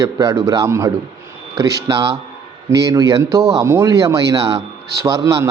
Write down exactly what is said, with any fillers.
చెప్పాడు బ్రాహ్మడు. కృష్ణ, నేను ఎంతో అమూల్యమైన స్వర్ణ